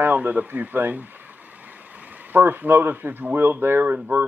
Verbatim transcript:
around at a few things. First, notice, if you will, there in verse